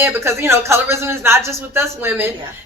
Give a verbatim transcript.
because, you know, colorism is not just with us women. Yeah.